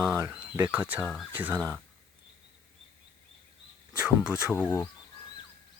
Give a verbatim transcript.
레카차, 기사나 전부 쳐보고